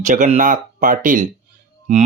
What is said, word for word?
Jagannath Patil